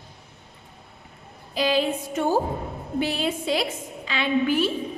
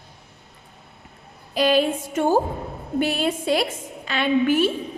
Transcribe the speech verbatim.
A is two, B is six and B